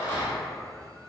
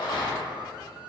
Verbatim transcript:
(no speech)